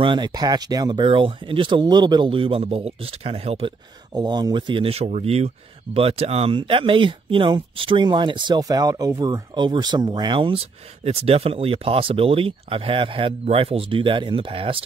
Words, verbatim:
run a patch down the barrel and just a little bit of lube on the bolt just to kind of help it along with the initial review. But um, that may, you know, streamline itself out over over some rounds. It's definitely a possibility. I've have had rifles do that in the past.